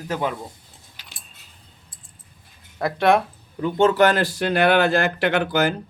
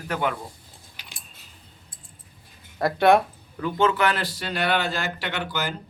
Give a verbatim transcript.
দিতে পারবো। একটা রুপোর কয়েন এসছে, ন্যাড়া রাজা এক টাকার কয়েন।